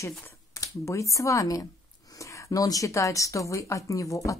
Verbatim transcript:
быть с вами. Но он считает, что вы от него от